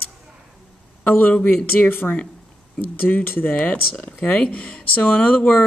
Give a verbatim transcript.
a little bit different due to that. Okay, so in other words,